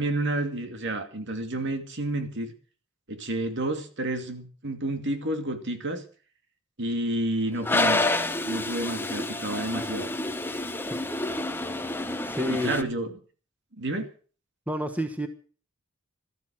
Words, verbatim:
Bien, una vez, eh, o sea, entonces yo me, sin mentir, eché dos, tres punticos, goticas, y no pude más, no pude más, o sea, picaba demasiado. Y Sí, claro, sí. yo, dime. No, no, sí, sí.